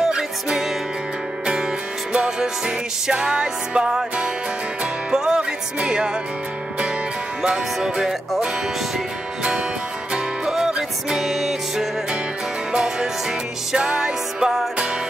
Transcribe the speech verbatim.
Powiedz mi, czy możesz dzisiaj spać? Powiedz mi, jak mam sobie odpuścić? Powiedz mi, czy możesz dzisiaj spać?